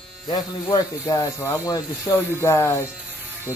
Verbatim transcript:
Definitely worth it, guys. So I wanted to show you guys